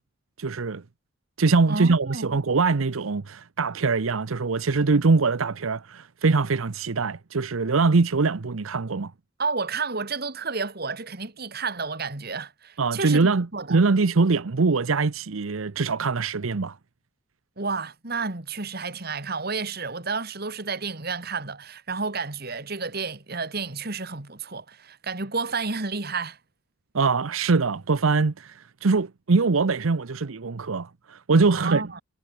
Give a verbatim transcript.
就是就像就像我们喜欢哦，国外那种大片儿一样，就是我其实对中国的大片儿非常非常期待。就是《流浪地球》两部，你看过吗？哦，我看过，这都特别火，这肯定必看的，我感觉啊，就确实《流浪挺不错的。流浪地球》两部，我加一起至少看了十遍吧。哇，那你确实还挺爱看，我也是，我当时都是在电影院看的，然后感觉这个电影呃电影确实很不错，感觉郭帆也很厉害。啊，是的，郭帆，就是因为我本身我就是理工科，我就很啊。